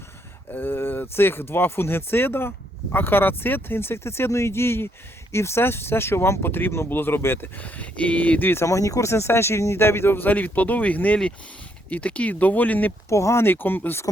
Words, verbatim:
цих два фунгицида, акарацид інсектицидної дії і все, все, що вам потрібно було зробити. І дивіться, Magnicur Sensation, він йде від, взагалі від плодової гнилі. І такий доволі непоганий